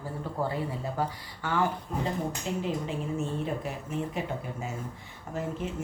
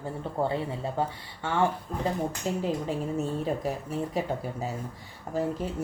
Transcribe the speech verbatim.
അതുകൊണ്ട് കുറയുന്നില്ല. അപ്പോൾ ആ ഇവിടെ മുട്ടിൻ്റെ ഇവിടെ ഇങ്ങനെ നീരൊക്കെ നീർക്കെട്ടൊക്കെ ഉണ്ടായിരുന്നു. അപ്പോൾ എനിക്ക്